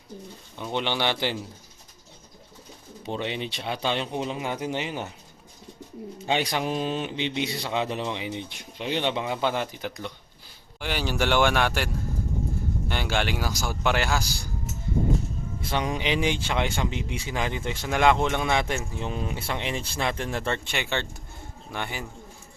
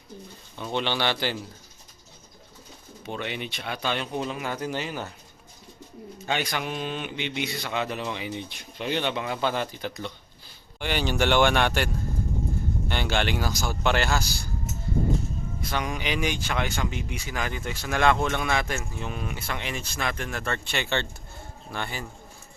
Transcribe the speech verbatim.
Ang kulang natin, puro N H ata yung kulang natin na yun ah. Ah, isang B B C saka dalawang N H. So yun, abangan pa natin tatlo. So yan, yung dalawa natin. Ayan, galing ng South parehas. Isang N H saka isang B B C natin ito. Isa nalako lang natin, yung isang N H natin na dark checkered nahin.